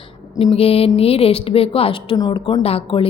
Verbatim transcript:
ನಿಮಗೆ ನೀರು ಎಷ್ಟು ಬೇಕೋ ಅಷ್ಟು ನೋಡ್ಕೊಂಡು ಹಾಕ್ಕೊಳ್ಳಿ.